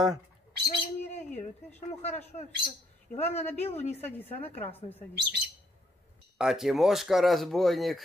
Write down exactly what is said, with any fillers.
Даже не реагирует. Видишь, ему хорошо. Что... И главное, на белую не садится, а на красную садится. А Тимошка разбойник